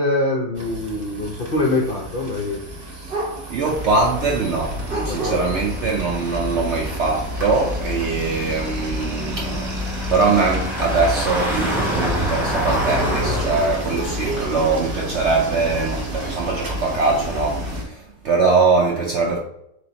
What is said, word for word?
Eh, non so, tu l'hai mai fatto? Mai... Io paddle no, sinceramente non, non l'ho mai fatto, e, um, però a me adesso mi interessa il tennis, cioè quello sì, quello mi piacerebbe, perché insomma ho giocato a calcio, no? Però mi piacerebbe